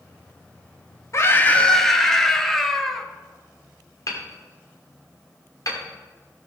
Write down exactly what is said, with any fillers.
(no speech)